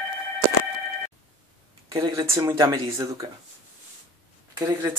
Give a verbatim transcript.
Quero agradecer muito à Marisa do Campo. Quero agradecer